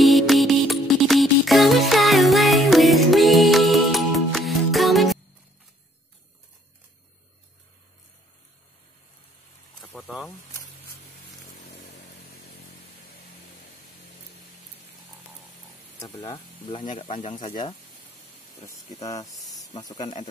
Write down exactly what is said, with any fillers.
Potong. Kita belah, belahnya agak panjang saja. Terus kita masukkan enter.